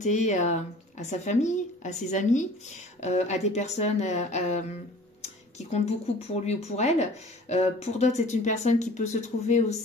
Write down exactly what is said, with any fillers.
À, à sa famille, à ses amis, euh, à des personnes euh, euh, qui comptent beaucoup pour lui ou pour elle. Euh, pour d'autres, c'est une personne qui peut se trouver aussi